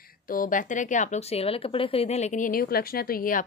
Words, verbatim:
तो बेहतर है कि आप लोग सेल वाले कपड़े खरीदें, लेकिन ये न्यू कलेक्शन है तो ये आप